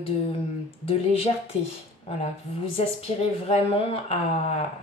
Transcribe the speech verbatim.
de, de légèreté. Voilà, vous aspirez vraiment à,